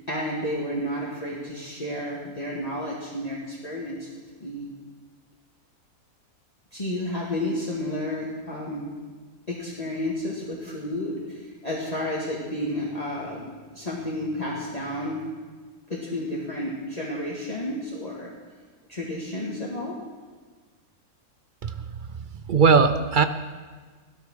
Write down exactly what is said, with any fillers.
and they were not afraid to share their knowledge and their experience with me. Do you have any similar um, experiences with food, as far as it being uh, something passed down between different generations or traditions at all? Well, I,